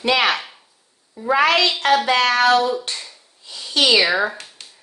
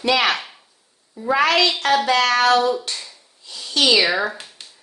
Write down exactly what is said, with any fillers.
Now, right about here,